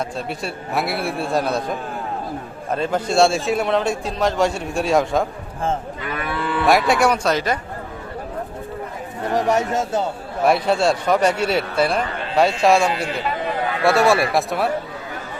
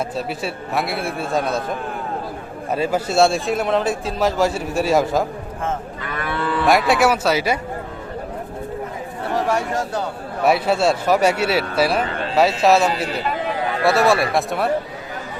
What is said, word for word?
আচ্ছা বিশের ভাঙে কিন্তু দিতে চায় না দর্শক। আর এই পাশে যা দেখছি এগুলো মোটামুটি তিন মাস বয়সের ভিতরেই হবে সব। বাইকটা কেমন চাই এটা? বাইশ হাজার সব একই রেট তাই না? বাইশ চাওয়া দাম কিন্তু। কত বলে কাস্টমার?